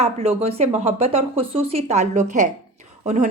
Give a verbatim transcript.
आप लोगों से मोहब्बत और खुसूसी ताल्लुक़ है। उन्होंने